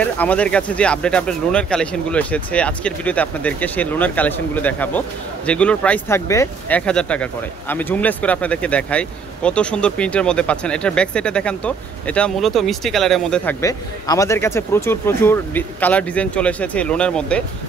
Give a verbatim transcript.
আমাদের কাছে যে আপডেট আপডেট লোনের কালেকশনগুলো এসেছে আজকের ভিডিওতে আপনাদেরকে সেই লোনের কালেকশনগুলো দেখাবো, যেগুলোর প্রাইস থাকবে এক হাজার টাকা করে। আমি জুমলেস করে আপনাদেরকে দেখাই কত সুন্দর প্রিন্টের মধ্যে পাচ্ছেন। এটার ব্যাক সাইডে দেখান তো, এটা মূলত মিষ্টি কালারের মধ্যে থাকবে। আমাদের কাছে প্রচুর প্রচুর কালার ডিজাইন চলে এসেছে লোনের মধ্যে।